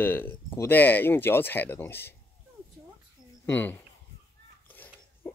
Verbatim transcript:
呃，古代用脚踩的东西。用脚踩？嗯。